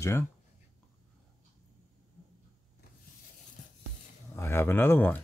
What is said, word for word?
I have another one.